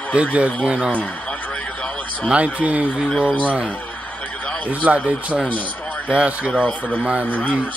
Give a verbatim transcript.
They just went on nineteen zero run. It's like they turned the basket off for the Miami Heat.